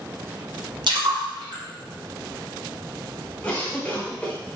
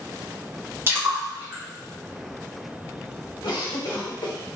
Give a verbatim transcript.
(no speech)